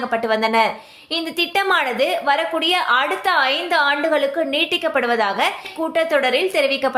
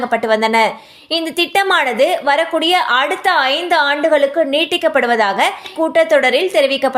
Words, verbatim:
பட்டு வந்தன. இந்த திட்டமானது வரக்கூடிய அடுத்த ஐந்து ஆண்டுகளுக்கு நீட்டிக்கப்படுவதாக கூட்டத்தொடரில் தெரிவிக்கப்பட்டது.